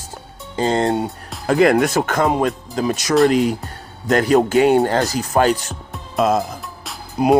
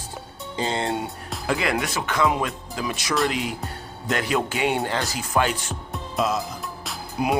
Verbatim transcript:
And again, this will come with the maturity that he'll gain as he fights uh, more.